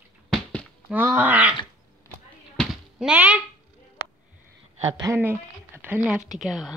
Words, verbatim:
Nah. Up, honey. Up, honey, have to go.